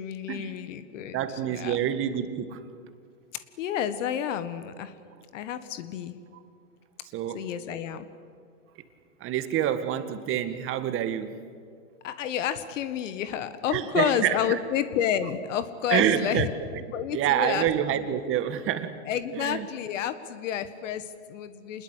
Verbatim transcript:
really, really good. That means Yeah. you're a really good cook. Yes, I am. Ah, I have to be. So So, yes, I am. on a scale of one to ten, how good are you? Ah, you're asking me? Yeah. Of course, I would say ten. Of course, like for you to Yeah, even I know ask you hype me. yourself. Exactly. I have to be my first motivation.